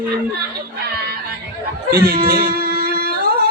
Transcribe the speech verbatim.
พิธีนี้